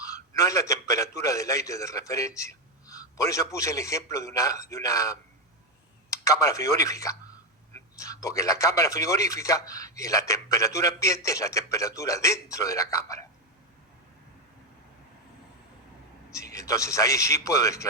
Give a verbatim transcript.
no es la temperatura del aire de referencia. Por eso puse el ejemplo de una, de una cámara frigorífica. Porque la cámara frigorífica, la temperatura ambiente es la temperatura dentro de la cámara. Sí, entonces ahí sí puedo esclarecer.